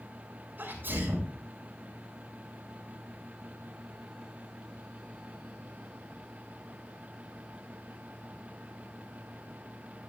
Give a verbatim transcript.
(no speech)